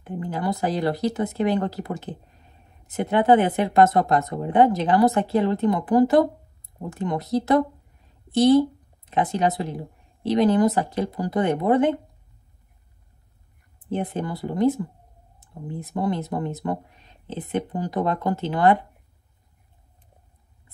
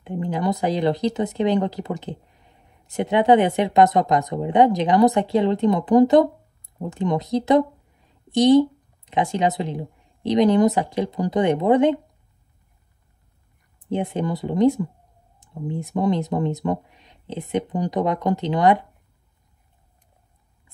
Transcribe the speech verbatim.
Terminamos ahí el ojito. Es que vengo aquí porque se trata de hacer paso a paso, ¿verdad? Llegamos aquí al último punto, último ojito y casi lazo el hilo. Y venimos aquí al punto de borde y hacemos lo mismo. Lo mismo, mismo, mismo. Ese punto va a continuar